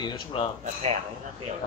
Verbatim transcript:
thì nói chung là đặt thẻ đấy là kiểu